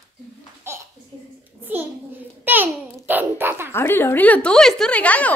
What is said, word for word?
Sí. Ten, ten, tata. Ábrelo, ábrelo tú, es tu regalo.